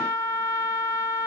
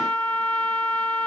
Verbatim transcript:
(no speech)